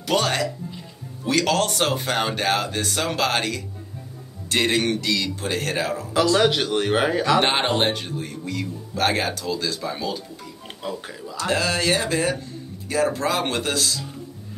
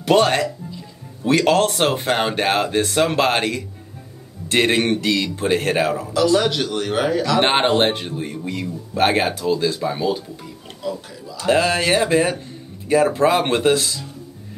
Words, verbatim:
But we also found out that somebody did indeed put a hit out on us. Allegedly, right? I Not allegedly. We I got told this by multiple people. Okay, well, I... uh, yeah, man. You got a problem with us.